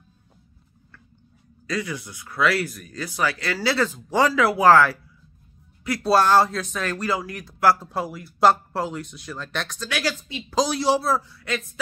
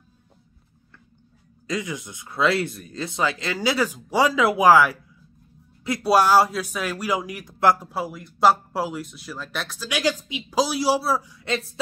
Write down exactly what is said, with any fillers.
It just is crazy. It's like, and niggas wonder why people are out here saying we don't need the fucking police, fuck the police and shit like that. Because the niggas be pulling you over and stuff.